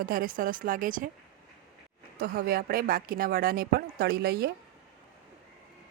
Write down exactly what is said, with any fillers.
વધારે સરસ લાગે છે। તો હવે આપણે બાકીના વડાને પણ તળી લઈએ।